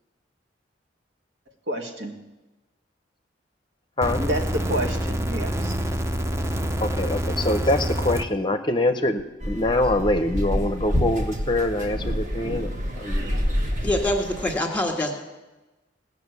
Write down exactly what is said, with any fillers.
Question. Huh? That's the question, yes. Okay, okay. So if that's the question, I can answer it now or later. You all want to go forward with prayer and I answer it at the end? Or- or you- Yeah, that was the question. I apologize.